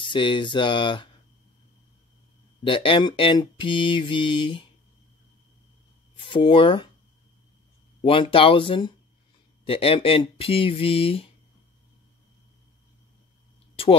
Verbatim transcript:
This is uh, the M N P V four one thousand, the M N P V